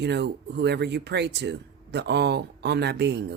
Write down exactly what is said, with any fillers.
you know, whoever you pray to, the all omni being,